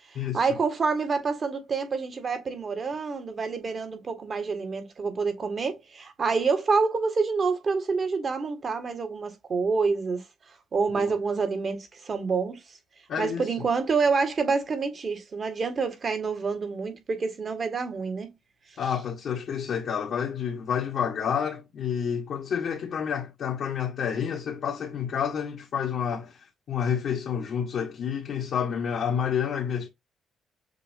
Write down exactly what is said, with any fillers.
Aí, Isso. conforme vai passando o tempo, a gente vai aprimorando, vai liberando um pouco mais de alimentos que eu vou poder comer. Aí eu falo com você de novo para você me ajudar a montar mais algumas coisas ou mais Pronto. alguns alimentos que são bons. É Mas por isso. enquanto eu acho que é basicamente isso. Não adianta eu ficar inovando muito, porque senão vai dar ruim, né? Ah, Patrícia, acho que é isso aí, cara. Vai, de, vai devagar e quando você vier aqui para minha, para minha terrinha, você passa aqui em casa, a gente faz uma, uma refeição juntos aqui. Quem sabe a, minha, a Mariana, minha